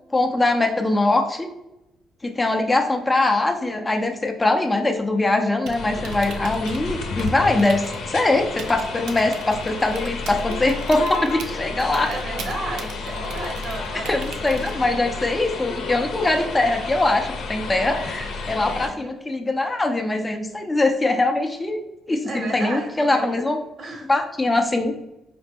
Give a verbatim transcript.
ponto da América do Norte, que tem uma ligação para a Ásia, aí deve ser para ali, mas daí você tá viajando, né? Mas você vai ali e vai, deve ser. Você passa pelo México, passa pelos Estados Unidos, passa por não sei onde, chega lá. É verdade. Eu não sei, não, mas deve ser isso. Porque o único lugar de terra que eu acho que tem terra é lá para cima que liga na Ásia, mas eu não sei dizer se é realmente isso, é se não tem nem que andar com a mesma barquinha assim.